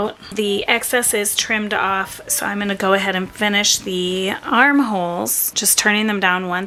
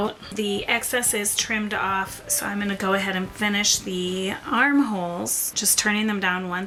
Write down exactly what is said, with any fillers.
The excess is trimmed off, so I'm going to go ahead and finish the armholes, just turning them down once